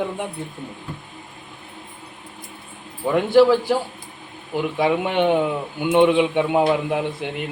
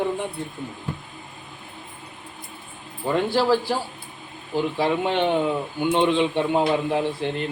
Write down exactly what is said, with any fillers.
தான் தீர்க்க முடியும். குறைஞ்சபட்சம் ஒரு கர்ம முன்னோர்கள் கர்மாவாக இருந்தாலும் சரி,